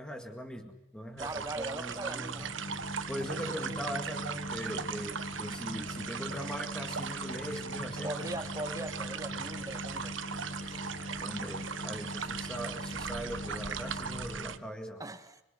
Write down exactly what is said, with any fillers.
deja de ser la misma. No deja Claro, de ser claro, ya la no es la misma. misma. Por eso te preguntaba esa, de, de, de si, si tengo otra marca, si no le es, ¿qué hacer? Podría, podría, podría, muy interesante. Hombre, a ver, eso está, eso está de lo que la verdad se me volvió la cabeza.